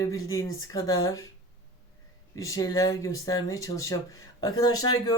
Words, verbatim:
Bildiğiniz kadar bir şeyler göstermeye çalışacağım. Arkadaşlar